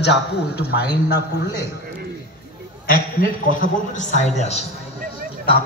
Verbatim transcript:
আপু একটু মাইন্ড না করলে এক মিনিট কথা বলবো, একটু সাইডে আসে।